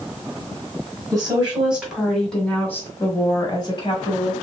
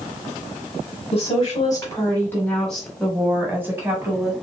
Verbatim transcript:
The Socialist Party denounced the war as a capitalist